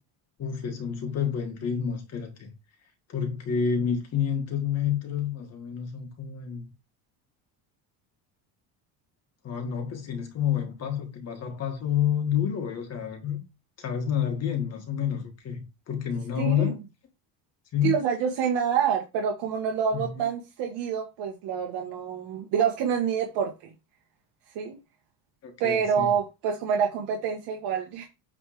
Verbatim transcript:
Uf, es un súper buen ritmo, espérate, porque mil quinientos metros más o menos son como en... Ah, no, pues tienes como buen paso, te vas a paso duro, eh, o sea, sabes nadar bien, más o menos, ¿o qué? Porque en una hora, Sí, sí, o ¿sí? sea, yo sé nadar, pero como no lo hago Ujú. tan seguido, pues la verdad no, digamos que no es mi deporte, ¿sí? Ok, sí. Pero pues como era competencia igual,